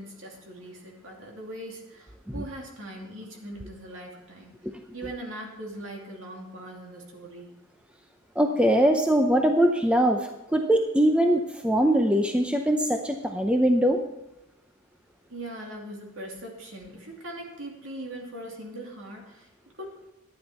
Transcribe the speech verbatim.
It's just to reset, but otherwise, who has time? Each minute is a lifetime. Even a nap is like a long pause in the story. Okay, so what about love? Could we even form relationship in such a tiny window? Yeah, love is a perception. If you connect deeply, even for a single hour, it could